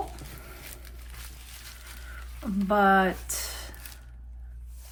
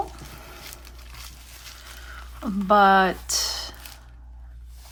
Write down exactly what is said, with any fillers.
but